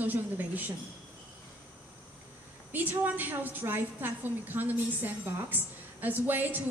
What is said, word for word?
social innovation. Bitoran Health Drive Platform Economy Sandbox as a way to